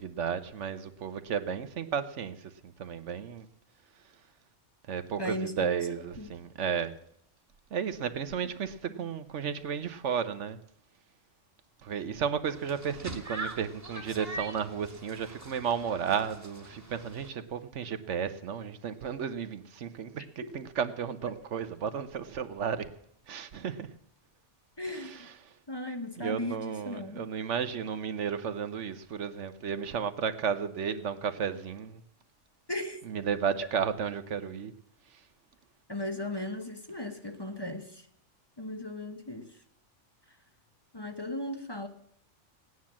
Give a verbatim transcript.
de idade, mas o povo aqui é bem sem paciência, assim, também, bem é, Pra poucas ideias, iniciativa. assim. É, é isso, né? Principalmente com, esse- com, com gente que vem de fora, né? Porque isso é uma coisa que eu já percebi. Quando me perguntam direção na rua assim, eu já fico meio mal-humorado. Fico pensando, gente, esse povo não tem G P S, não? A gente tá em plano dois mil e vinte e cinco ainda. Por que que tem que ficar me perguntando coisa? Bota no seu celular aí. Ai, não E eu sabia disso não, não. eu não imagino um mineiro fazendo isso, por exemplo. Ia me chamar pra casa dele, dar um cafezinho, me levar de carro até onde eu quero ir. É mais ou menos isso mesmo que acontece. É mais ou menos isso. Ai, todo mundo fala.